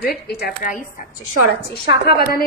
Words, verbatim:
এটা প্রাইস থাকছে। সরাচ্ছি শাখা বাঁধানো